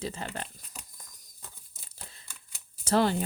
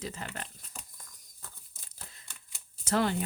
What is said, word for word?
did have that. I'm telling you.